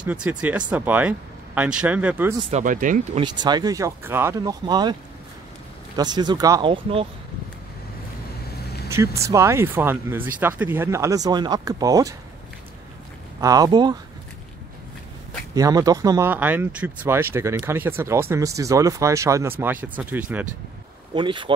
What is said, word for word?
nur C C S dabei. Ein Schelm, wer Böses dabei denkt. Und ich zeige euch auch gerade noch mal, dass hier sogar auch noch Typ zwei vorhanden ist. Ich dachte, die hätten alle Säulen abgebaut. Aber hier haben wir doch nochmal einen Typ zwei Stecker. Den kann ich jetzt nicht rausnehmen, müsst die Säule freischalten. Das mache ich jetzt natürlich nicht. Und ich freue